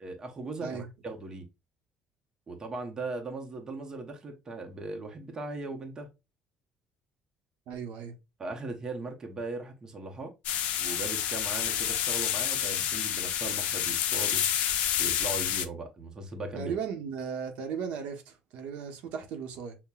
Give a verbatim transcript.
آه، اخو جوزها كان ايوه. ياخده ليه. وطبعا ده ده مصدر ده المصدر الدخل بتاع ب- الوحيد بتاعها هي وبنتها. ايوه. ايوه. فاخدت هي المركب بقى، هي راحت مصلحاه، وجابت كام عامل كده اشتغلوا معاها، وكانت بتنزل بنفسها البحر بيصطادوا ويطلعوا يبيعوا بقى. المسلسل بقى كان بيحكي. تقريبا آه، تقريبا عرفته، تقريبا اسمه تحت الوصاية.